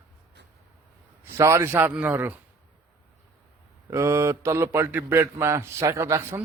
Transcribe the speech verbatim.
सवारी साधनहरू तल्लो पल्टी बेडमा साइकल राख्छन्।